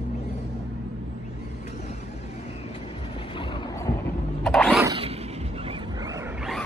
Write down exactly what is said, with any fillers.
(no speech)